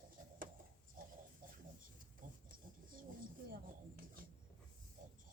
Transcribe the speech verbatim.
(no speech)